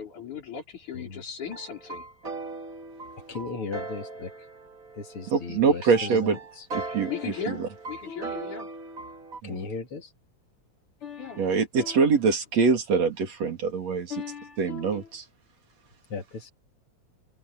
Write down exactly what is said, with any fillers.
And we would love to hear you just sing something. Can you hear this? Like, this is nope, the no pressure, but if you we can hear, you, uh, we can hear you. Yeah. Can you hear this? Yeah, yeah it, it's really the scales that are different. Otherwise, it's the same notes. Yeah, this.